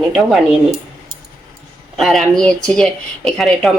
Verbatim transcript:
এটাও বানিয়ে নিই। আর আমি হচ্ছে যে এখানে টমেটো